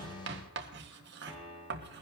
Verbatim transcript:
(no speech)